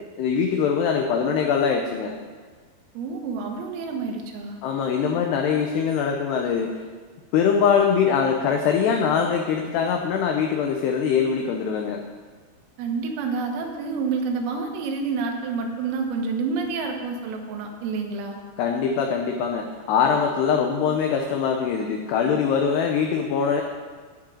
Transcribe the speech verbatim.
இந்த வீட்டுக்கு வரும்போது எனக்கு பதினொன்னே கால் தான் ஆயிடுச்சுங்க. ஓ, அவ்வளோ நேரம் ஆயிடுச்சா? ஆமாம், இந்த மாதிரி நிறைய விஷயங்கள் நடக்குங்க. அது பெரும்பாலும் வீ அது கர சரியாக நாலரைக்கு எடுத்துட்டாங்க அப்படின்னா நான் வீட்டுக்கு வந்து சேர்றது ஏழு மணிக்கு வந்துடுவேங்க. கண்டிப்பாங்க. அதாவது உங்களுக்கு அந்த வார இறுதி நாட்கள் மட்டும் தான் கொஞ்சம் நிம்மதியா இருக்கும் சொல்லப்போனா, இல்லைங்களா? கண்டிப்பா, கண்டிப்பாங்க. ஆரம்பத்துல தான் ரொம்பவுமே கஷ்டமா இருக்குங்க. இது கல்லூரி வருவேன், வீட்டுக்கு போனேன்